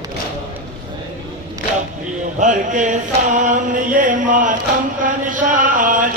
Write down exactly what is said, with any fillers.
भर के सामने ये मातम का निशान